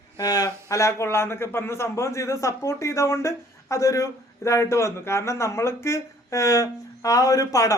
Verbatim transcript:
അല്ല കൊള്ളാന്നൊക്കെ പറഞ്ഞ സംഭവം ചെയ്ത് സപ്പോർട്ട് ചെയ്തുകൊണ്ട് അതൊരു ഇതായിട്ട് വന്നു. കാരണം നമ്മൾക്ക് ആ ഒരു പടം